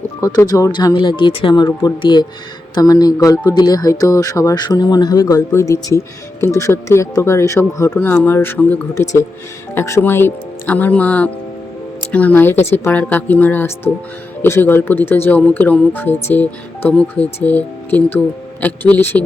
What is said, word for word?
কত ঝড় ঝামেলা গিয়েছে আমার উপর দিয়ে। তার মানে গল্প দিলে হয়তো সবার শুনে মনে হবে গল্পই দিচ্ছি, কিন্তু সত্যি এক প্রকার এসব ঘটনা আমার সঙ্গে ঘটেছে। একসময় আমার মা আমার মায়ের কাছে পাড়ার কাকিমারা আসতো, এসে গল্প দিত যে অমুকের অমুক হয়েছে তমুক হয়েছে, কিন্তু অ্যাকচুয়ালি সেই